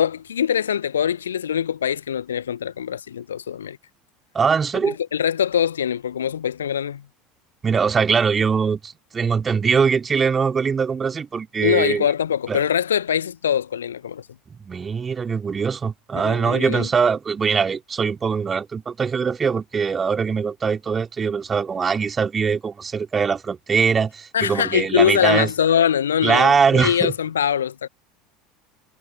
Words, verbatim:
Qué interesante, Ecuador y Chile es el único país que no tiene frontera con Brasil en toda Sudamérica. Ah, ¿en El serio? resto, el resto todos tienen, porque como es un país tan grande. Mira, o sea, claro, yo tengo entendido que Chile no colinda con Brasil No, y porque, Ecuador tampoco, pero claro, el resto de países todos colindan con Brasil. mira, qué curioso. Ah, no, yo pensaba, bueno, a ver, soy un poco ignorante en cuanto a geografía porque ahora que me contabais todo esto, yo pensaba como, ah, quizás vive como cerca de la frontera y como Ajá, que que la cruza el mitad es, Amazonas. No, no. claro, Río San Pablo está.